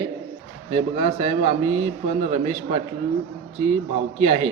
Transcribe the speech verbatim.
हे बघा साहेब, आम्ही पण रमेश पाटीलची भावकी आहे